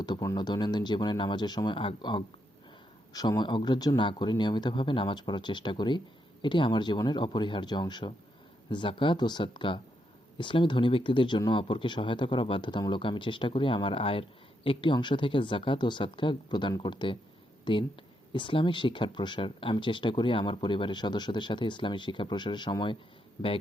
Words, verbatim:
গুরুত্বপূর্ণ। দৈনন্দিন জীবনে নামাজের সময় সময় অগ্রাহ্য না করে নিয়মিতভাবে নামাজ পড়ার চেষ্টা করি, এটি আমার জীবনের অপরিহার্য অংশ। জাকাত ও সাদকা। ইসলামী ধনী ব্যক্তিদের জন্য অপরকে সহায়তা করা বাধ্যতামূলক। আমি চেষ্টা করি আমার আয়ের একটি অংশ থেকে জাকাত ও সাদকা প্রদান করতে। তিন, ইসলামিক শিক্ষার প্রসার। আমি চেষ্টা করি আমার পরিবারের সদস্যদের সাথে ইসলামিক শিক্ষা প্রসারের সময় ব্যয়